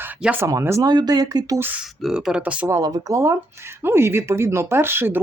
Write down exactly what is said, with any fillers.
Я сама не знаю, де який туз, перетасувала, виклала. Ну і, відповідно, перший, другий,